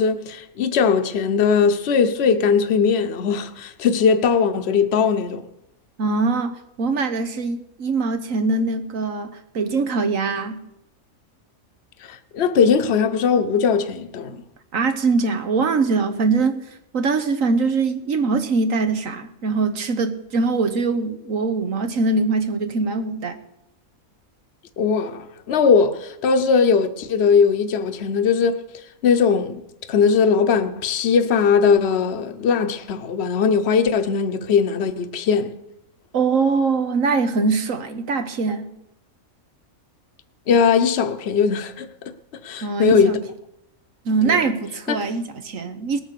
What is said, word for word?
一角钱的碎碎干脆面，然后就直接倒往嘴里倒那种。啊，我买的是一毛钱的那个北京烤鸭。那北京烤鸭不是要五角钱一袋儿吗？啊，真假？我忘记了，反正我当时反正就是一毛钱一袋的啥，然后吃的，然后我就有五我五毛钱的零花钱，我就可以买五袋。哇，那我倒是有记得有一角钱的，就是那种可能是老板批发的辣条吧，然后你花一角钱呢，你就可以拿到一片。哦，那也很爽，一大片。呀，一小片就是 哦，没有一袋。一小片。嗯，那也不错啊，一角钱一